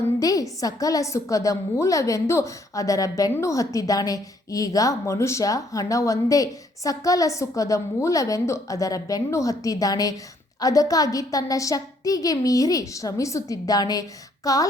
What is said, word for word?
ಒಂದೇ ಸಕಲ ಸುಖದ ಮೂಲವೆಂದು ಅದರ ಬೆನ್ನು ಹತ್ತಿದ್ದಾನೆ. ಈಗ ಮನುಷ್ಯ ಹಣವೊಂದೇ ಸಕಲ ಸುಖದ ಮೂಲವೆಂದು ಅದರ ಬೆನ್ನು ಹತ್ತಿದ್ದಾನೆ. ಅದಕ್ಕಾಗಿ ತನ್ನ ಶಕ್ತಿಗೆ ಮೀರಿ ಶ್ರಮಿಸುತ್ತಿದ್ದಾನೆ. ಕಾಲ